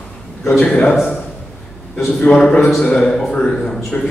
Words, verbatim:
Go check it out. There's a few other projects that I offer um, Swift